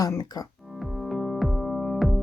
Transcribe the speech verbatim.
Анка.